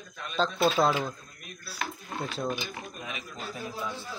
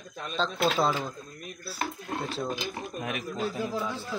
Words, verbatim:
टाक फोटो आडवं त्याच्यावर.